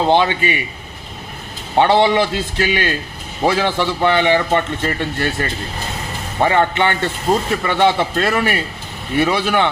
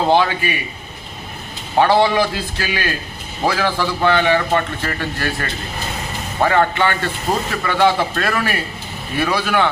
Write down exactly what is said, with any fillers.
వారికి పడవల్లో తీసుకెళ్లి భోజన సదుపాయాల ఏర్పాట్లు చేయటం చేసేది. మరి అట్లాంటి స్ఫూర్తి ప్రదాత పేరుని ఈ రోజున